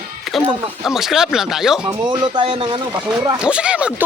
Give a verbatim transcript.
Ah, mag, ah, mag-scrap lang tayo? Mamulo tayo ng ano, basura. O sige, mag